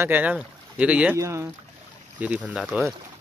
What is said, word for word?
क्या जान ये कही है, ये की फंदा तो है।